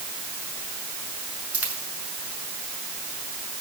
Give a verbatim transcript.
(no speech)